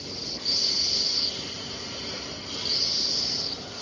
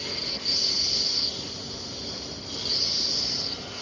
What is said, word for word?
(no speech)